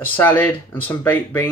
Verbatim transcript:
a salad and some baked beans.